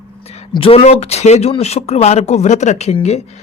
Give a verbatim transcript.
जो लोग छह जून शुक्रवार को व्रत रखेंगे